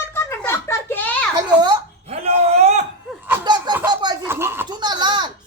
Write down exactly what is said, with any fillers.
doctor के hello hello doctor साहब ऐसी चुना लाल